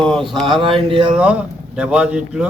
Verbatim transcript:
Sahara ఇండియాలో డిపాజిట్లు